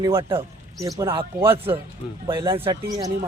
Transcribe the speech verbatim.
वाटप ते पण अकवाचं बैलांसाठी आणि